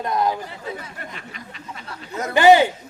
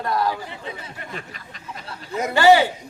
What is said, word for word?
டேய்